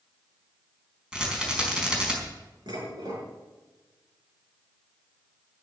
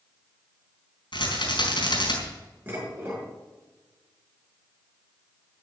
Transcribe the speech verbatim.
(no speech)